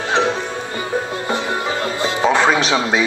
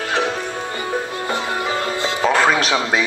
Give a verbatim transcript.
Offerings are made